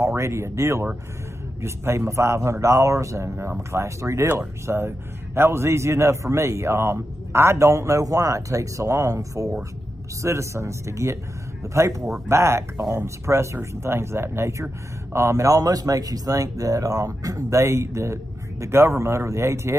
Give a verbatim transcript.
already a dealer. Just paid my five hundred dollars and I'm a class three dealer. So that was easy enough for me. Um, I don't know why it takes so long for citizens to get the paperwork back on suppressors and things of that nature. Um, it almost makes you think that um, they, the, the government or the A T F